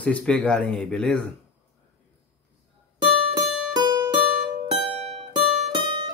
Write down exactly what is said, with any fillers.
Vocês pegarem aí, beleza?